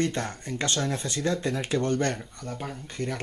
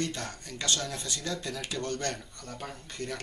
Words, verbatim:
Evita, en caso de necesidad, tener que volver a la página, girar